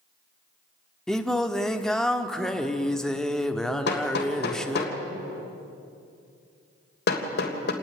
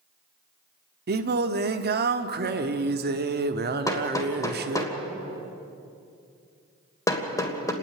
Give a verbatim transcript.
People think I'm crazy, but I'm not really sure.